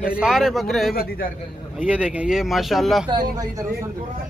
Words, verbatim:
ये सारे बकरे हैं। ये देखें, ये माशाल्लाह